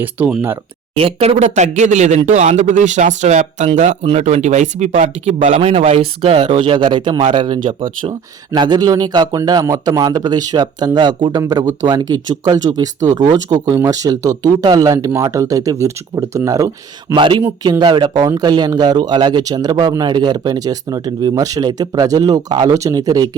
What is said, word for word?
చేస్తూ ఉన్నారు. ఎక్కడ కూడా తగ్గేది లేదంటూ ఆంధ్రప్రదేశ్ రాష్ట్ర వ్యాప్తంగా ఉన్నటువంటి వైసీపీ పార్టీకి బలమైన వాయిస్గా రోజా గారు అయితే మారారని చెప్పొచ్చు. నగరిలోనే కాకుండా మొత్తం ఆంధ్రప్రదేశ్ వ్యాప్తంగా కూటమి ప్రభుత్వానికి చుక్కలు చూపిస్తూ రోజుకు ఒక విమర్శలతో తూటాలు లాంటి మాటలతో అయితే విరుచుకుపడుతున్నారు. మరీ ముఖ్యంగా ఆవిడ పవన్ కళ్యాణ్ గారు అలాగే చంద్రబాబు నాయుడు గారి పైన చేస్తున్నటువంటి విమర్శలు అయితే ప్రజల్లో ఒక ఆలోచన అయితే రేకి